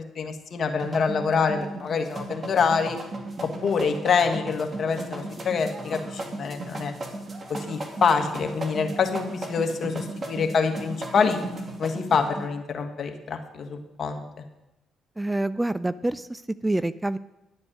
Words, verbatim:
di Messina per andare a lavorare, perché magari sono pendolari, oppure i treni che lo attraversano sui traghetti, capisci bene che non è così facile. Quindi nel caso in cui si dovessero sostituire i cavi principali, come si fa per non interrompere il traffico sul ponte? Ehm, guarda, per sostituire i cavi